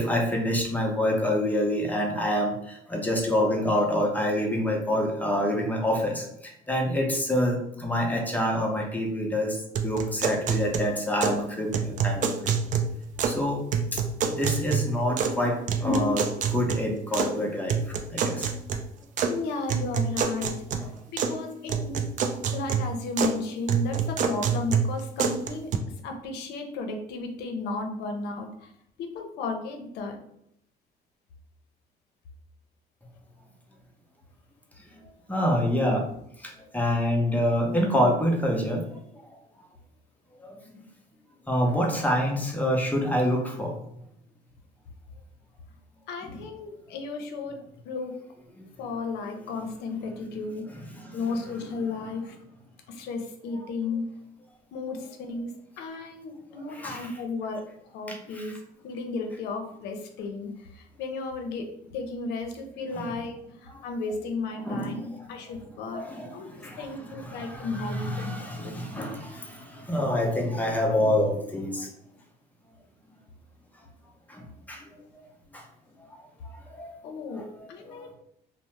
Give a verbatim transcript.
I finished my work early and I am uh, just logging out or I leaving my or uh, leaving my office, then it's uh, my H R or my team leaders looks at me that that's I'm a criminal kind of thing. So this is not quite uh, good in corporate life, I guess. Yeah, you are right. Because in like as you mentioned, that's the problem because companies appreciate productivity, not burnout. People forget that. Ah, yeah. And uh, in corporate culture, uh, what signs uh, should I look for? I think you should look for like constant fatigue, no social life, stress eating, mood swings, and no time for your hobbies, feeling guilty of resting. When you are ge- taking rest, you feel like I'm wasting my time. I should work. These things is like imbalance. Uh, I think I have all of these. Oh, I